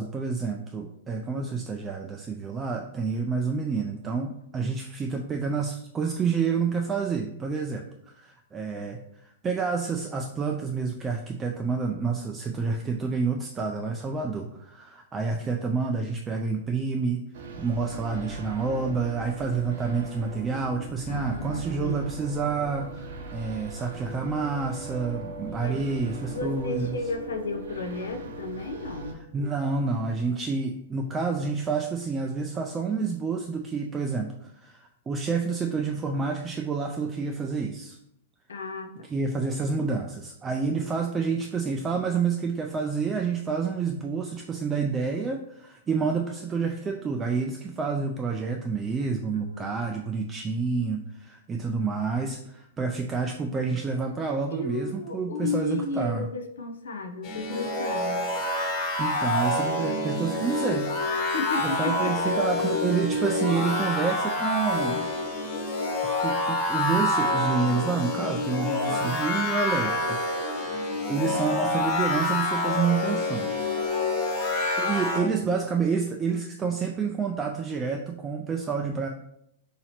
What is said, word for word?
Por exemplo, é, como eu sou estagiário da Civil lá, tem eu e mais um menino. Então, a gente fica pegando as coisas que o engenheiro não quer fazer. Por exemplo, é, pegar essas, as plantas mesmo que a arquiteta manda. Nosso setor de arquitetura é em outro estado, é lá em Salvador. Aí a arquiteta manda, a gente pega, imprime, mostra lá, deixa na obra, aí faz levantamento de material, tipo assim, ah, quantos tijolos vai precisar, é, saco de argamassa, areia, essas coisas. Você chega a fazer o projeto também, não? Não, não, a gente, no caso, a gente faz, tipo assim, às vezes faz só um esboço do que, por exemplo, o chefe do setor de informática chegou lá e falou que ia fazer isso. Que ia fazer essas mudanças. Aí ele faz pra gente, tipo assim, ele fala mais ou menos o que ele quer fazer, a gente faz um esboço, tipo assim, da ideia e manda pro setor de arquitetura. Aí eles que fazem o projeto mesmo, no C A D, bonitinho e tudo mais, pra ficar, tipo, pra gente levar pra obra mesmo, pro pessoal executar. O responsável? Então, esse é o não sei. Eu falo pra ele, fica lá com ele, tipo assim, ele conversa com... Os dois engenheiros lá, no caso, tem o civil e o elétrico. Eles são a nossa liderança no setor de manutenção. E eles, basicamente, eles, eles estão sempre em contato direto com o pessoal de,